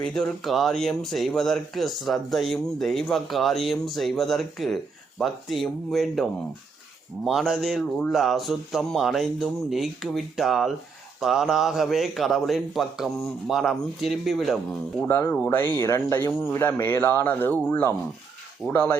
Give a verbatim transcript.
பிதுர் காரியம் செய்வதற்கு ஸ்ரத்தையும் தெய்வ காரியம் செய்வதற்கு பக்தியும் வேண்டும். மனதில் உள்ள அசுத்தம் அனைத்தும் நீக்கிவிட்டால் தானாகவே கடவுளின் பக்கம் மனம் திரும்பிவிடும். உடல் உடை இரண்டையும் விட மேலானது உள்ளம். உடலை